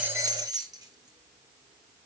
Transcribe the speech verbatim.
(no speech)